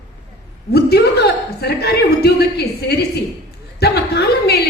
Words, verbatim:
ಉದ್ಯೋಗ ಸರ್ಕಾರಿ ಉದ್ಯೋಗಕ್ಕೆ ಸೇರಿಸಿ ತಮ್ಮ ಕಾಲ ಮೇಲೆ